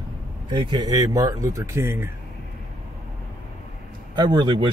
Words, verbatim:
aka Martin Luther King. I really wish